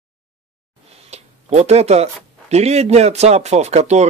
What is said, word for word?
Вот это передняя цапфа, в которой